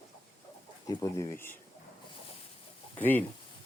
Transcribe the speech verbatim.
Ти подивись. Квіль.